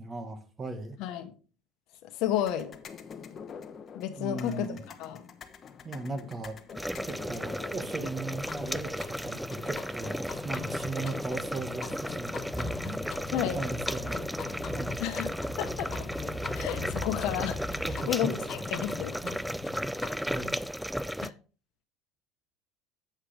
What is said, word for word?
ああ、はい。はい。す、すごい別の角度かねら。え。いや、なんか、ちょっと、お尻にある、結構、なんか下ネタを想像してしまってはい。いたんですけど、そこからうろちょっと、えですよね。はい。